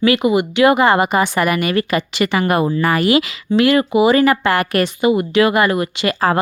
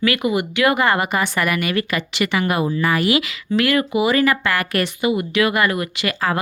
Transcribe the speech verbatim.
మీకు ఉద్యోగ అవకాశాలు అనేవి ఖచ్చితంగా ఉన్నాయి. మీరు కోరిన ప్యాకేజ్తో ఉద్యోగాలు వచ్చే అవ